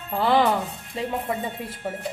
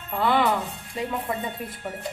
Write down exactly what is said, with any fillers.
હા દહીંમાં ખોટ નાખવી જ પડે.